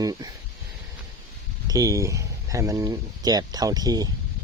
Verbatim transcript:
ที่ให้มันแจบเท่าที่